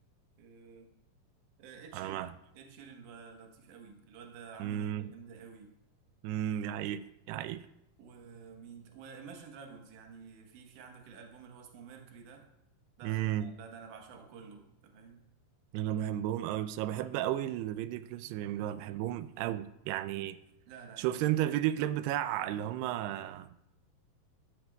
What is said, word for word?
آه، آه، اد انا شيرين. مع. اد شيرين الواد لطيف قوي، الواد ده عامل اغاني امم. جامده قوي. امم، دي حقيقة دي حقيقة. ومين وإيماجين دراجونز، يعني في في عندك الالبوم اللي هو اسمه ميركوري ده، ده امم. ده, ده انا بعشقه كله، انت فاهم. انا بحبهم قوي، بس انا بحب قوي الفيديو كليبس اللي بيعملوها، بحبهم قوي يعني. لا لا شفت جامد. انت الفيديو كليب بتاع اللي هم